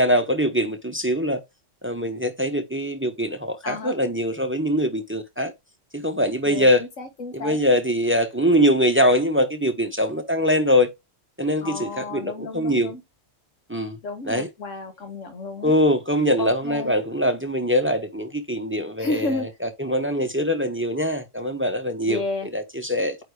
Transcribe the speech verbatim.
nào có điều kiện một chút xíu là, ờ, mình sẽ thấy được cái điều kiện họ khác rất À. là nhiều so với những người bình thường khác, chứ không phải như bây Ừ, giờ. chính xác, chính Như bây xác. giờ thì, à, cũng nhiều người giàu nhưng mà cái điều kiện sống nó tăng lên rồi, cho nên Ờ, cái sự khác biệt nó đúng, cũng đúng, không đúng, nhiều. đúng. Ừm, Đúng nha, đấy. wow, công nhận luôn á. Ồ, công nhận là Ô hôm nay kê. bạn cũng làm cho mình nhớ lại được những cái kỷ niệm về, à, các cái món ăn ngày xưa rất là nhiều nha. Cảm ơn bạn rất là nhiều vì Yeah. đã chia sẻ.